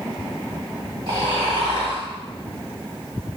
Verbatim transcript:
(no speech)